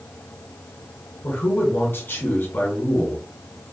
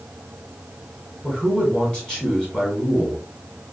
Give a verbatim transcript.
But who would want to choose by rule?